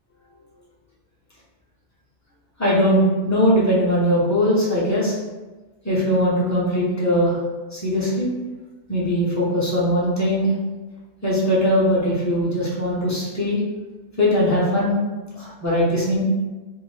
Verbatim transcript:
I don't know, depending on your goals, I guess. If you want to complete uh, seriously, maybe focus on one thing is better. But if you just want to stay fit and have fun, variety scene.